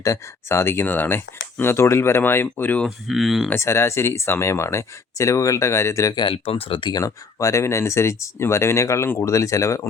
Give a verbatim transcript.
സാധിക്കുന്നതാണ്. തൊഴിൽപരമായും ഒരു ശരാശരി സമയമാണ്. ചിലവുകളുടെ കാര്യത്തിലൊക്കെ അല്പം ശ്രദ്ധിക്കണം. വരവിനനുസരിച്ച് വരവിനേക്കാളും കൂടുതൽ ചിലവ്